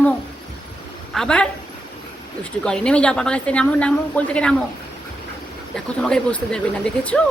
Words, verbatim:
আবার দুষ্টু করে, নেমে যাও, পাপা কাছ থেকে নামো নামো, কোল থেকে নামো। দেখো তোমাকে বসতে দেবে না, দেখেছো?